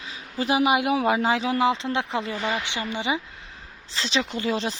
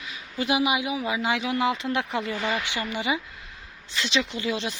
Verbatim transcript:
Burada naylon var. Naylonun altında kalıyorlar akşamları. Sıcak oluyor orası.